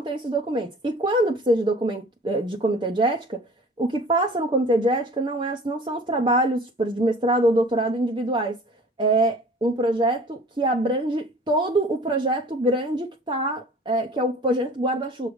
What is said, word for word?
tem esses documentos. E quando precisa de documento de comitê de ética, o que passa no comitê de ética não, é, não são os trabalhos tipo, de mestrado ou doutorado individuais. É um projeto que abrange todo o projeto grande que está, é, que é o projeto guarda-chuva.